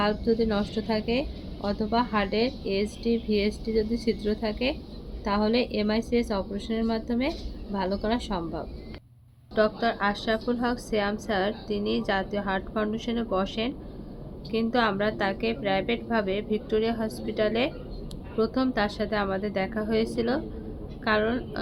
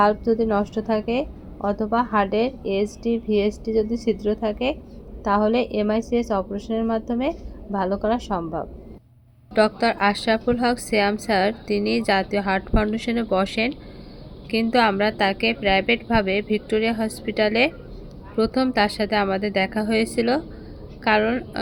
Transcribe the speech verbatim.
Bulb যদি নষ্ট থাকে অথবা হার্টের এএসডি ভিএসডি যদি ছিদ্র থাকে তাহলে এমআইসিএস অপারেশনের মাধ্যমে ভালো করা সম্ভব। ডক্টর আশরাফুল হক সিয়াম স্যার তিনি জাতীয় হার্ট ফাউন্ডেশনে বসেন, কিন্তু আমরা তাকে প্রাইভেটভাবে ভিক্টোরিয়া হসপিটালে প্রথম তার সাথে আমাদের দেখা হয়েছিল, কারণ